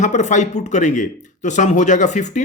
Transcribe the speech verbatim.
यहाँ पर five put करेंगे तो सम हो जाएगा फिफ्टीन।